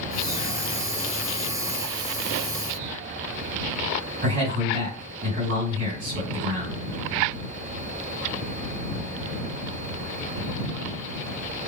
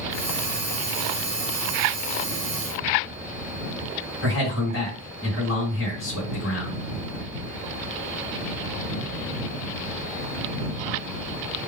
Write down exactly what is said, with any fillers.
Her head hung back, and her long hair swept the ground.